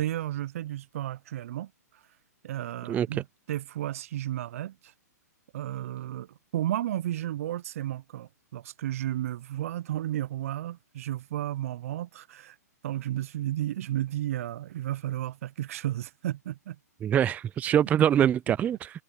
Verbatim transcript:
D'ailleurs, je fais du sport actuellement. Heu, OK. des fois, si je m'arrête, heu, pour moi, mon vision board, c'est mon corps. Lorsque je me vois dans le miroir, je vois mon ventre, donc je me suis dit je me dis, heu: «Il va falloir faire quelque chose». Ouais, je suis un peu dans le même cas.